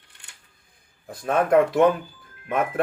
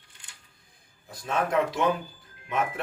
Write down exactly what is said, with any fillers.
स्नान का तुम मात्रा